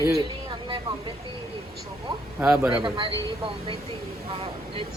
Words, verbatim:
અમે બોમ્બેથી છું. હા બરાબર. તમારી બોમ્બેથી